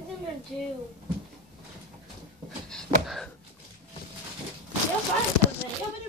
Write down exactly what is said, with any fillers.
What am I gonna do? You'll find something.